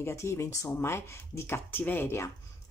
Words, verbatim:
negative, insomma, eh, di cattiveria.